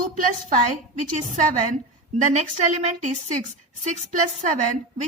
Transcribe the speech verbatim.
two plus five, which is seven. The next element is six. six plus seven, which